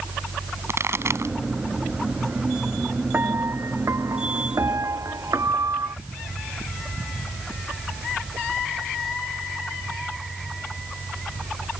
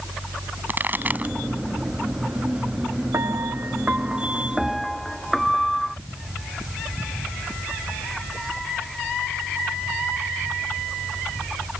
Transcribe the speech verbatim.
(no speech)